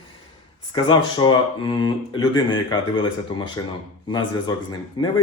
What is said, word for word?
Сказав, що м, людина, яка дивилася ту машину, на зв'язок з ним не вийшла.